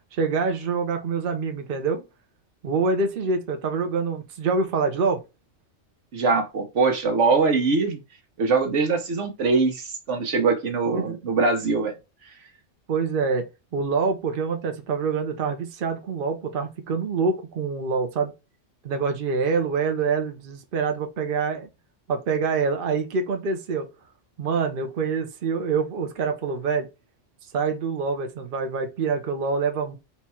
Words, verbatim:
chegar e jogar com meus amigos, entendeu? O WoW é desse jeito, velho. Eu tava jogando. Você já ouviu falar de LoL? Já, pô, poxa, LoL aí, eu jogo desde a Season três quando chegou aqui no, no Brasil, velho. Pois é, o LoL, porque acontece? Eu tava jogando, eu tava viciado com o LoL, pô, eu tava ficando louco com o LoL, sabe? O negócio de elo, elo, elo, desesperado pra pegar, pra pegar elo. Aí o que aconteceu? Mano, eu conheci, eu, eu- os caras falaram, velho, sai do LoL, velho, senão vai, vai pirar, que o LoL leva.